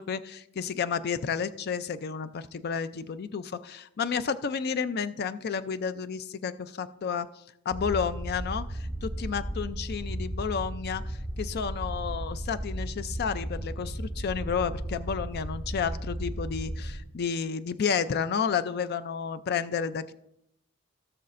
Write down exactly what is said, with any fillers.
che si chiama Pietra Leccese, che è un particolare tipo di tufo, ma mi ha fatto venire in mente anche la guida turistica che ho fatto a, a Bologna, no? Tutti i mattoncini di Bologna che sono stati necessari per le costruzioni proprio perché a Bologna non c'è altro tipo di, di, di pietra, no? La dovevano prendere da